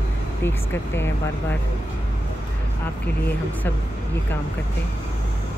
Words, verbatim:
Text करते हैं, बार बार आपके लिए हम सब ये काम करते हैं।